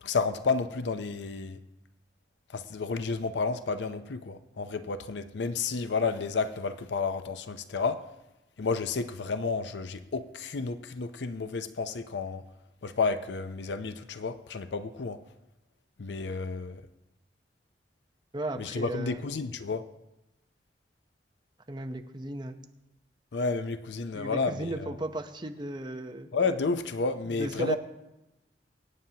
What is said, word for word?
Parce que ça rentre pas non plus dans les. Enfin, c'est- religieusement parlant, c'est pas bien non plus, quoi. En vrai, pour être honnête. Même si, voilà, les actes ne valent que par leur intention, et cetera. Et moi, je sais que vraiment, je- j'ai aucune, aucune, aucune mauvaise pensée quand. Moi, je parle avec euh, mes amis et tout, tu vois. Après, j'en ai pas beaucoup, hein. Mais, euh, Tu vois, mais je les après, vois comme des euh, cousines, tu vois. après même les cousines, Ouais, même les cousines, euh, les voilà. cousines Mais. ne font euh, pas partie de, Ouais, de ouf, tu vois. Mais de ça. vraiment.